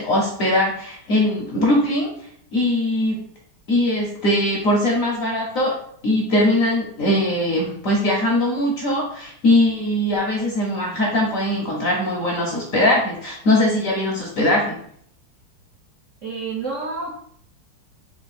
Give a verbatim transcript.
hospedar en Brooklyn y, y este, por ser más barato y terminan eh, pues viajando mucho y a veces en Manhattan pueden encontrar muy buenos hospedajes. No sé si ya vieron su hospedaje. Eh, no.